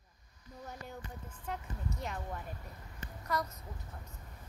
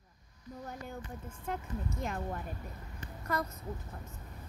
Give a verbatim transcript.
მოვალეობა და საქმე კი აუარებელია. ხალხს უთქვამს,